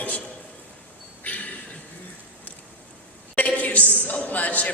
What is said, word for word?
Thank you so much.